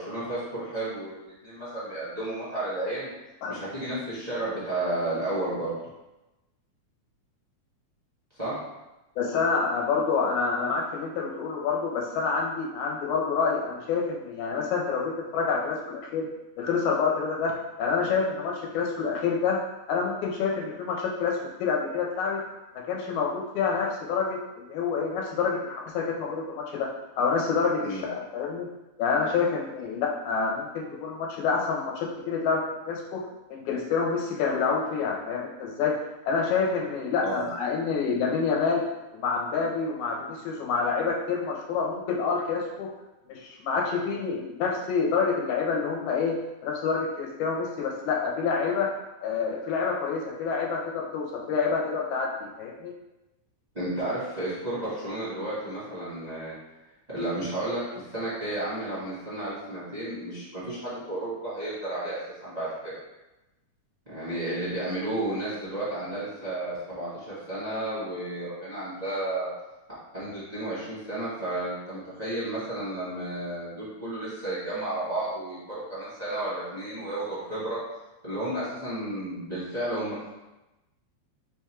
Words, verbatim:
ولون فسفور حلو والاتنين مثلا بيقدموا متعة للعين، مش هتيجي نفس الشغف بتاع الأول برضه، صح؟ بس انا برضو انا انا معاك في اللي انت بتقوله برضو، بس انا عندي عندي برضو راي. انا شايف ان يعني مثلا انت لو جيت تتفرج على الكلاسيكو الاخير اللي خلص أربعة ثلاثة ده، يعني انا شايف ان ماتش الكلاسيكو الاخير ده، انا ممكن شايف ان في ماتشات كلاسيكو كتير قبل كده اتلعبت ما كانش موجود فيها نفس درجه اللي هو ايه نفس درجه الحماسه اللي كانت موجوده في الماتش ده، او نفس درجه الشغف، فاهمني؟ يعني انا شايف ان لا ممكن تكون الماتش ده احسن من ماتشات كتير اتلعبت في الكلاسيكو ان كريستيانو وميسي كانوا بيلعبوا فيها، فاهم انت ازاي؟ انا شايف ان لا، مع ان لامين يامال ومع مبابي ومع فينيسيوس ومع لعيبه كتير مشهوره، ممكن اه الكلاسيكو مش ما عادش فيه نفس درجه اللعيبه اللي هم ايه نفس درجه كريستيانو وميسي، بس لا في لعيبه آه في لعيبه كويسه، في لعيبه تقدر توصل، في لعيبه تقدر تعدي، فاهمني؟ انت عارف سكور برشلونة دلوقتي مثلا؟ آه، لا مش هقول لك السنة الجاية يا عم، لو هنستنى على سنتين مش مفيش حد في أوروبا هيقدر عليه أساسا بعد كده. يعني اللي بيعملوه ناس دلوقتي عندها لسه سبعتاشر سنة، ورافعين عندها عنده اتنين وعشرين سنة، فأنت متخيل مثلا لما دول كله لسه يتجمع على بعض ويكبروا كمان سنة ولا اتنين وياخدوا الخبرة اللي هم أساسا بالفعل هم